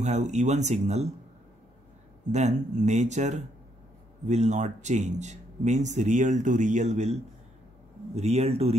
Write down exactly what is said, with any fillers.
have even signal, then nature will not change. Means real to real will, real to real